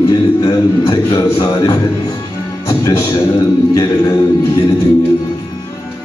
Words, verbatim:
Yeniden tekrar zalim et, titreşen gerilen yeni dünya.